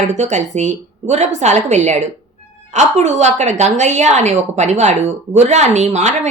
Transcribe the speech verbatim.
తో కలిసి గుర్రపు సాలకు వెళ్ళాడు. అప్పుడు అక్కడ గంగయ్య అనే ఒక పనివాడు గుర్రాన్ని మాట